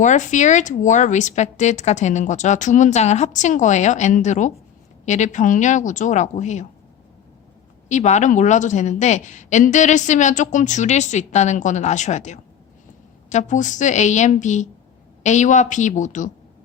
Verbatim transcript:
were feared, were respected가 되는 거죠. 두 문장을 합친 거예요. and로. 얘를 병렬구조라고 해요. 이 말은 몰라도 되는데 and를 쓰면 조금 줄일 수 있다는 거는 아셔야 돼요. 자, both A and B, A와 B 모두